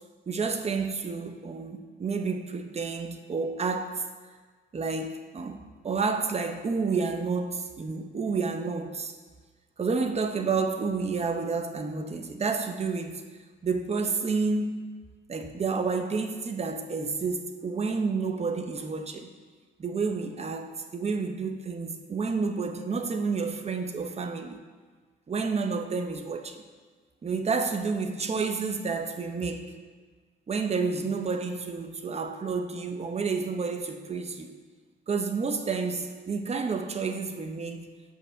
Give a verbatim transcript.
we just tend to um, maybe pretend or act like um, or act like who we are not, you know, who we are not. Because when we talk about who we are without an audience, it has to do with the person, like their our identity that exists when nobody is watching. The way we act, the way we do things when nobody, not even your friends or family, when none of them is watching. You know, it has to do with choices that we make when there is nobody to, to applaud you or when there is nobody to praise you. Because most times the kind of choices we make